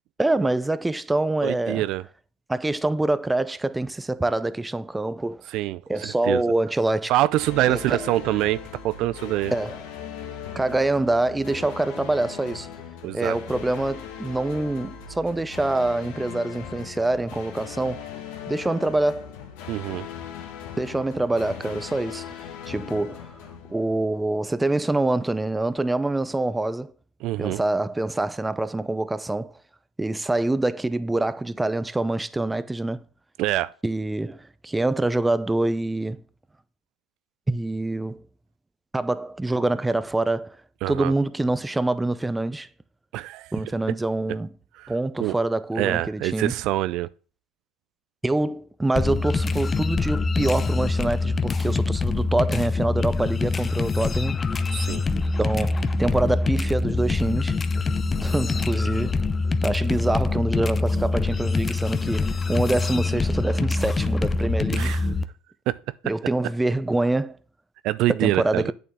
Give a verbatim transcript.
É, mas a questão é. Doideira. A questão burocrática tem que ser separada da questão campo. Sim, com É só certeza. o Ancelotti Falta isso daí na é, ca- seleção também. Tá faltando isso daí. cagar e andar e deixar o cara trabalhar, só isso. É, o Exato. problema não. Só não deixar empresários influenciarem a convocação. Deixa o homem trabalhar. Uhum. Deixa o homem trabalhar, cara, só isso. Tipo, o... você até mencionou o Antony. O Antony é uma menção honrosa. Uhum. Pensar, a pensar assim na próxima convocação. Ele saiu daquele buraco de talentos que é o Manchester United, né? É. Que, que entra jogador e, e acaba jogando a carreira fora. Todo Aham. mundo que não se chama Bruno Fernandes. Bruno Fernandes é um ponto O- fora da curva É, naquele a time. exceção ali. Eu, mas eu torço por tudo de pior pro Manchester United, porque eu sou torcedor do Tottenham, a final da Europa League é contra o Tottenham. Sim. Então, temporada pífia dos dois times, inclusive. Eu acho bizarro que um dos dois vai classificar pra Champions League, sendo que um é o décimo sexto e outro é o décimo sétimo da Premier League. Eu tenho vergonha É da doideira, temporada que cara.